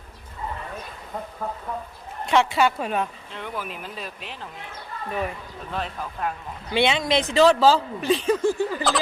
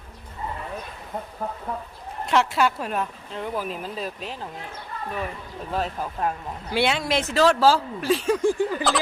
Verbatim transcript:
คักคักคนวะเออบอกนี่มันเดือดเด้หน่อยโดยลอยเขาฟังมองไม่ยังเมซิโดดบ่